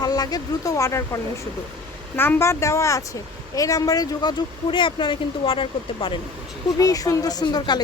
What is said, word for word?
ভালো লাগে দ্রুত অর্ডার করেন, শুধু নাম্বার দেওয়া আছে, এই নাম্বারে যোগাযোগ করে আপনারা কিন্তু অর্ডার করতে পারেন। খুবই সুন্দর সুন্দর কালেকশন।